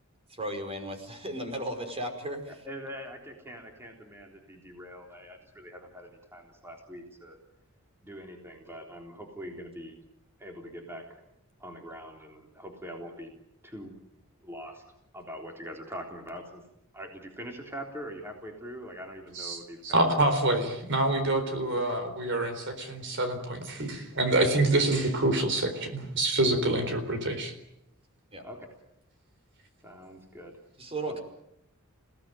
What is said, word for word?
throw you in with in the middle of a chapter. And I, I can't I can't demand it be derailed. I, I just really haven't had any time this last week to do anything, but I'm hopefully going to be able to get back on the ground, and hopefully I won't be too lost about what you guys are talking about. Since are, did you finish a chapter? Are you halfway through? Like I don't even know these guys. Uh, halfway. Now we go to uh, we are in section seven point three, and I think this is the crucial section. It's physical interpretation. Yeah. Okay. Sounds good. Just a little